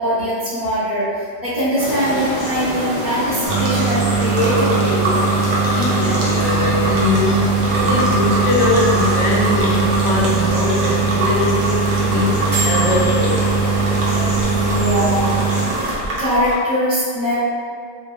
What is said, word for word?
audience matter, like understanding timing, anticipation, and creativity. Yes, you know, when we talk about creativity, it's never ends. Yeah, characters never